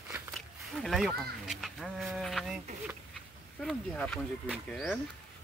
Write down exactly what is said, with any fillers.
Ay, layo ka. Hi. Pero gihapon si Twinkle.